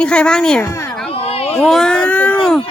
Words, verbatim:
มีใครบ้างเนี่ยว้าว